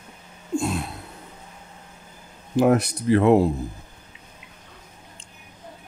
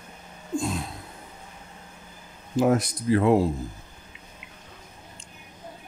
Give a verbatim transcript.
Nice to be home.